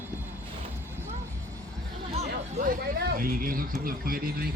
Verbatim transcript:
ไปอีกแล้วครับสำหรับไฟเดย์ไนท์